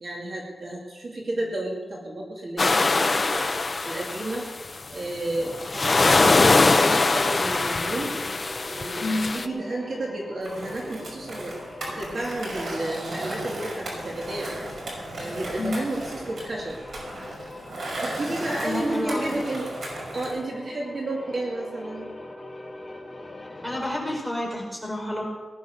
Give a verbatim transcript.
يعني هت هتشوفي كده الدواليب بتاعة المطبخ اللي هي القديمة، آآ إمم. بتجيبي دهان كده بيبقى دهانات مخصوصة بتتباع عند المحلات اللي هي بتاعة التلاجات، بيبقى دهان مخصوص للخشب. بتجيبي بقى أي لون آه. يعجبِك أنتِ، آه، أنتِ بتحبي لون إيه مثلًا؟ أنا باحب الفواتح بصراحة لو